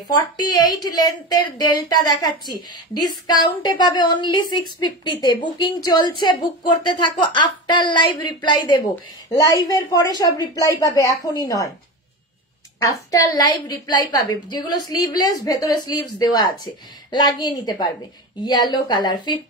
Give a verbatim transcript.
अड़तालीस लेंथের ডেলটা দেখাচ্ছি, ডিসকাউন্টে পাবে অনলি সিক্স ফিফটি তে। বুকিং চলছে, বুক করতে থাকো, আফটার লাইভ রিপ্লাই দেব। লাইভের পরে সব রিপ্লাই পাবে, এখনই নয়, আফটার লাইভ রিপ্লাই পাবে। যেগুলো স্লিভলেস ভেতরে স্লিভস দেওয়া আছে, লাগিয়ে নিতে পারবে। Yellow colour fifty